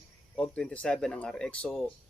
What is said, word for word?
og twenty-seven ang R X. So